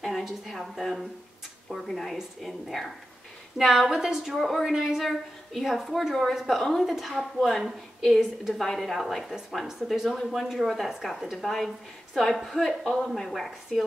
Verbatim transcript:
and I just have them organized in there. Now with this drawer organizer, you have four drawers, but only the top one is divided out like this one. So there's only one drawer that's got the divides. So I put all of my wax seal